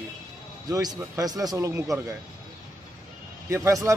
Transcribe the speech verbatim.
जो इस फैसले से वो लोग मुकर गए। ये फैसला